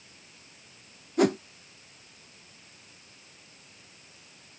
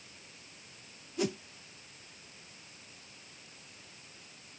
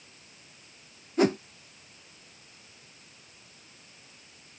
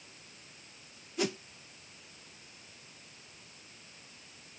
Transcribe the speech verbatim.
(no speech)